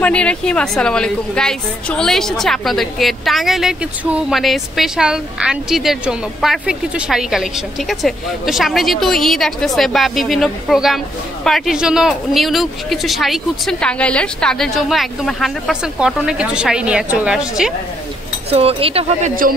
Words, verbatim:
মানে রাহিম আসসালামু আলাইকুম গাইস, চলে এসেছে আপনাদেরকে টাঙ্গাইলের কিছু মানে স্পেশাল আন্টিদের জন্য পারফেক্ট কিছু শাড়ি কালেকশন। ঠিক আছে, তো সামনে যেহেতু ঈদ আসতেছে বা বিভিন্ন প্রোগ্রাম পার্টির জন্য নিউ নিউ কিছু শাড়ি খুঁজছেন টাঙ্গাইলের, তাদের জন্য একদম হান্ড্রেড পার্সেন্ট কটনের কিছু শাড়ি নিয়ে চলে আসছে। তো এটা হবে